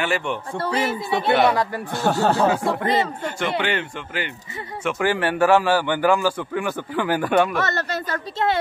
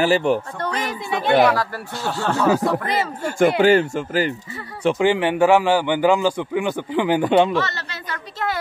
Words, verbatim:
Lebo. Supreme, Supreme, Supreme, Supreme, Supreme, Supreme, Mendram, Mendram, Supreme, Supreme, Mendram.